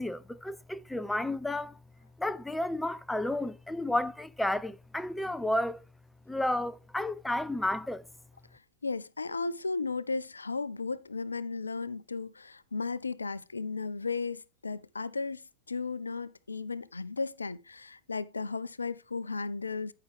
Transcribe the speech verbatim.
you because it reminds them that they are not alone in what they carry and their work, love, and time matters. Yes, I also notice how both women learn to multitask in a ways that others do not even understand, like the housewife who handles